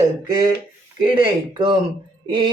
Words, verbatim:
கிடைக்கும்.